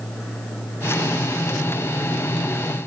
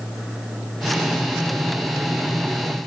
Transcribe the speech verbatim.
(no speech)